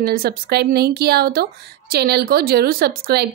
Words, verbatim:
channel subscribe नहीं किया हो तो चैनल को ज़रूर सब्सक्राइब